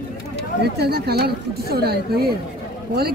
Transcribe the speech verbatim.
colour குட்டி soda போய்